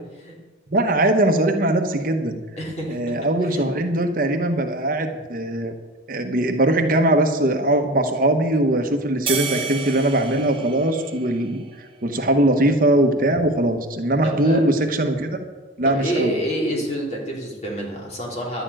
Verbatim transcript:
لأ عادي أنا صريح مع نفسي جدًا، آآ أول شهرين دول تقريبًا بابقى قاعد آآ ب باروح الجامعة بس أقعد مع صحابي وأشوف الstudent activity اللي أنا باعملها وخلاص وال والصحاب اللطيفة وبتاع وخلاص، إنما طب حضور وsection وكده لأ طب مش إيه أوي. إيه إيه student activities بتعملها؟ أصل أنا بصراحة